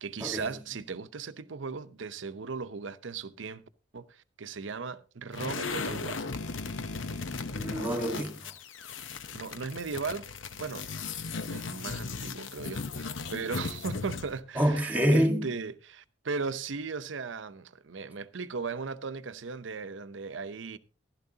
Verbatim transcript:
que quizás si te gusta ese tipo de juegos, de seguro lo jugaste en su tiempo, que se llama Rondo. No, no es medieval, bueno, más antiguo creo yo, pero, okay. este, pero sí, o sea, me, me explico, va en una tónica así donde, donde hay